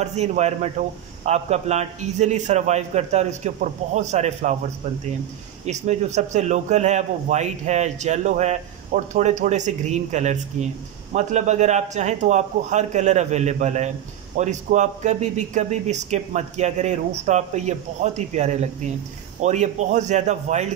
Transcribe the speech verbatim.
सी environment हो, आपका plant easily survive करता है और इसके ऊपर बहुत सारे फ्लावर्स बनते हैं। इसमें जो सबसे लोकल है वो वाइट है, येलो है और थोड़े थोड़े से ग्रीन कलर्स की हैं। मतलब अगर आप चाहें तो आपको हर कलर अवेलेबल है और इसको आप कभी भी कभी भी स्किप मत किया करें। रूफ टॉप पे ये बहुत ही प्यारे लगते हैं और ये बहुत ज़्यादा वाइल्ड